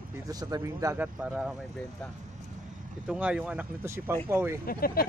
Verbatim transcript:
dito sa tabing dagat para may benta. Ito nga yung anak nito si Pau Pau eh.